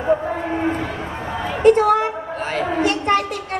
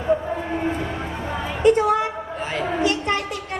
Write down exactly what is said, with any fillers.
อีจวนเพียงใจติดไง